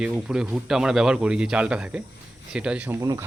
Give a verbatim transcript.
যে উপরে হুডটা আমরা ব্যবহার করি, যে চালটা থাকে সেটা সম্পূর্ণ